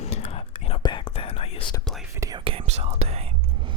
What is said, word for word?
You know, back then I used to play video games all day.